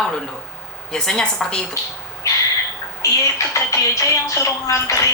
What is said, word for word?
loh, biasanya seperti itu. Iya, itu tadi aja yang suruh nganterin